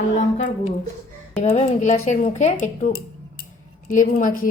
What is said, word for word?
লাল লঙ্কার গুঁড়ো। এভাবে আমি গ্লাসের মুখে একটু লেবু মাখিয়ে